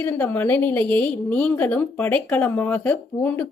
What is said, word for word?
இருந்த மனநிலையை நீங்களும் படைக்கலமாக பூண்டு